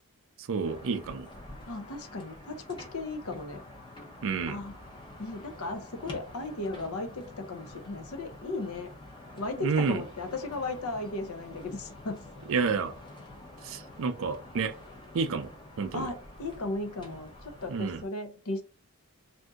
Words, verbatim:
そう、いいかも。あ、確かに。パチパチ系いいかもね。うん。あ、いい。なんか、すごいアイディアが湧いてきたかもしれない。それいいね。湧いてきたかもっうん。て、私が湧いたアイディアじゃないんだけどさ。いやいや、なんかね、いいかも。本当に。あ、いいかもいいかも。ちょっと私そうん。れリス